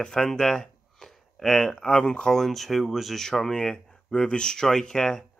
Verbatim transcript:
defender. Uh, Aaron Collins, who was a Tranmere Rovers striker.